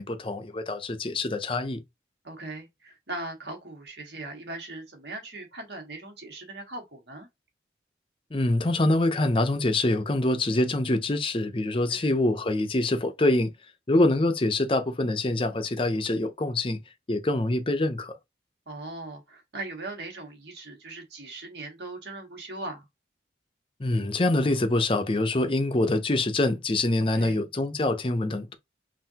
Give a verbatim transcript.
不同也会导致解释的差异。？OK，那考古学界啊，一般是怎么样去判断哪种解释更加靠谱呢？嗯，通常呢会看哪种解释有更多直接证据支持，比如说器嗯，物和遗迹是否对应。如果能够解释大部分的现象和其他遗址有共性，也更容易被认可。哦，那有没有哪种遗址就是几十年都争论不休啊嗯，这样的例子不少，比如说英国的巨石阵，几十年来呢，OK，有宗教、天文等